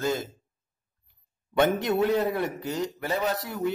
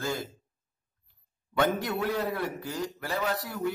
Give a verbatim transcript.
வங்கி ஊழியர்களுக்கு விலைவாசி